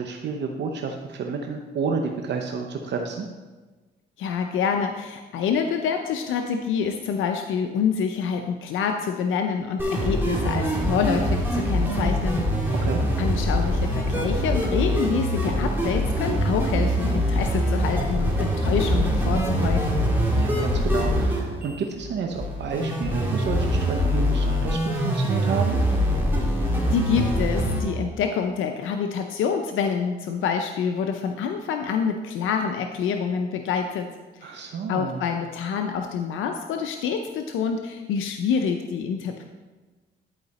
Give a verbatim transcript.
schwierige Botschaften vermitteln, ohne die Begeisterung zu bremsen? Ja, gerne. Eine bewährte Strategie ist zum Beispiel, Unsicherheiten klar zu benennen und Ergebnisse als vorläufig zu kennzeichnen. Okay. Anschauliche Vergleiche und regelmäßige Updates können auch helfen, Interesse zu halten und Enttäuschungen vorzubeugen. Ja, ganz genau. Und gibt es denn jetzt auch Beispiele für solche Strategien, die besonders gut funktioniert haben? Die gibt es. Die Entdeckung der Gravitationswellen zum Beispiel wurde von Anfang an mit klaren Erklärungen begleitet. Ach so. Auch bei Methan auf dem Mars wurde stets betont, wie schwierig die Interpretation